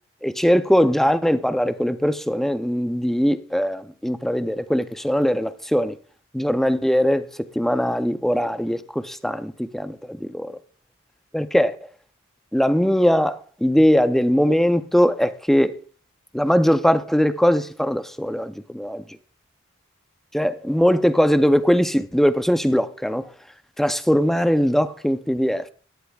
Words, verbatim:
e cerco già nel parlare con le persone mh, di eh, intravedere quelle che sono le relazioni giornaliere, settimanali, orarie, costanti che hanno tra di loro. Perché la mia idea del momento è che la maggior parte delle cose si fanno da sole oggi come oggi. Cioè, molte cose dove, quelli si, dove le persone si bloccano, trasformare il doc in P D F.